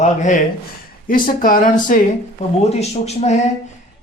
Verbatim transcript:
भाग है। इस कारण से बहुत ही सूक्ष्म है,